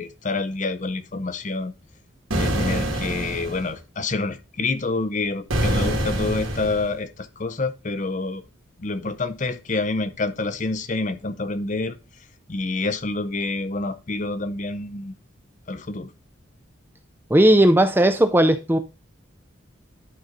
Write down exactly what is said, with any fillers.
estar al día con la información, de tener que, bueno, hacer un escrito que, que reduzca todas esta, estas cosas, pero lo importante es que a mí me encanta la ciencia y me encanta aprender, y eso es lo que, bueno, aspiro también al futuro. Oye, y en base a eso, ¿cuál es tu